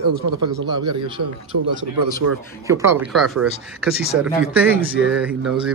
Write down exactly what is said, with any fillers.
Oh, this motherfucker's alive. We gotta get a show. Told that to the brother Swerve. He'll probably cry for us because he said a few things. Yeah, he knows it.